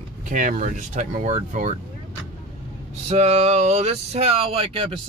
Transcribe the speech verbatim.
camera, just take my word for it. So this is how I wake up at